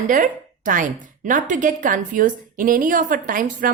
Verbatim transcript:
standard time. Not to get confused, in any of our times from